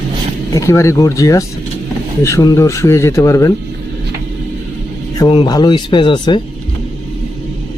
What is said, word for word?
একেবারে গর্জিয়াস, এই সুন্দর শুয়ে যেতে পারবেন এবং ভালো স্পেস আছে।